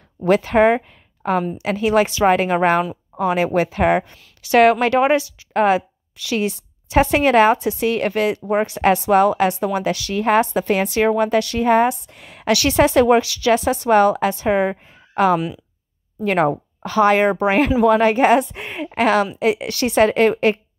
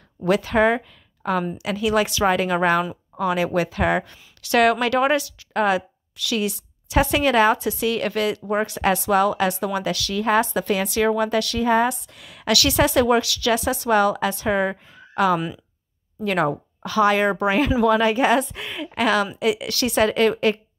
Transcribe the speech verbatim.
with her, um, and he likes riding around on it with her. So my daughter's, uh, she's testing it out to see if it works as well as the one that she has, the fancier one that she has. And she says it works just as well as her, um, you know, higher brand one, I guess. Um, it, she said it, it